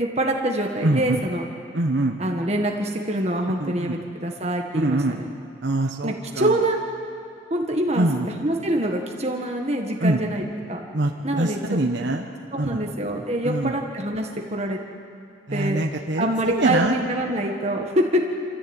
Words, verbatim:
酔っ払った状態で、その、うんうん。あの、連絡してくるのはほんとにやめてくださいって言いましたね。うんうん。ああ、そな、っか。貴重な、ほんと今そうやってうん。話せるのが貴重なね、時うん。間じゃないですか。ま、なので確かちょっとにね。そうなんでうん。すよ。で、酔っうん。払って話してこられええ、なんて、か手あんまり薄いんやな。会話にならないと